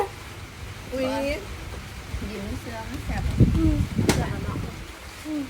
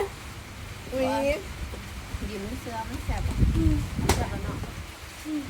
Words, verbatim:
อุ้ยกินมันเสือมันแสบอ่ะแสบเนาะ